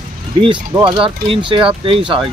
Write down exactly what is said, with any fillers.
बीस दो हज़ार तीन से अब तेईस आई।